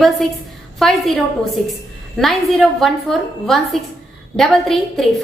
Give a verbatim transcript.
six five zero two six nine zero one four one six three three three.